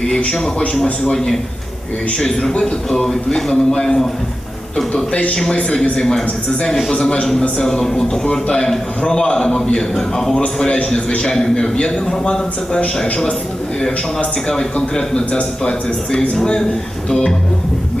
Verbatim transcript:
І якщо ми хочемо сьогодні щось зробити, то відповідно ми маємо, тобто те, чим ми сьогодні займаємося, це землі поза межами населеного пункту, повертаємо громадам об'єднаним або в розпорядження звичайним необ'єднаним громадам, це перше. А якщо вас, якщо нас цікавить конкретно ця ситуація з цією землею, то